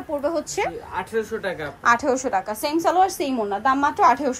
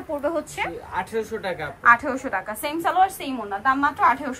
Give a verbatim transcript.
পড়বে হচ্ছে আঠারোশো টাকা আঠারোশো টাকা সেম সালোয়ার সেম ওড়না দাম মাত্র আঠারোশো